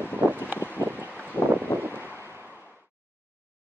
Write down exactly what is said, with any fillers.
(no speech)